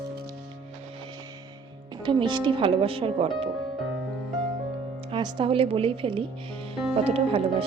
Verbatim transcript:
একটা মিষ্টি ভালোবাসার গল্প। আজ তাহলে বলেই ফেলি কতটা ভালোবাসি